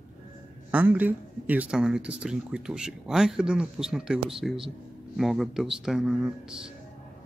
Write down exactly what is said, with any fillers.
Англия и останалите страни, които желаеха да напуснат Евросъюза, могат да останат.